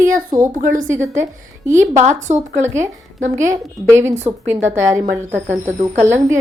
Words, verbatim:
ಸೋಪ್ಗಳು ಸಿಗುತ್ತೆ. ಈ ಬಾತ್ ಸೋಪ್ಗಳಿಗೆ ನಮಗೆ ಬೇವಿನ ಸೊಪ್ಪಿಂದ ತಯಾರಿ ಮಾಡಿರ್ತಕ್ಕಂಥದ್ದು, ಕಲ್ಲಂಗಡಿ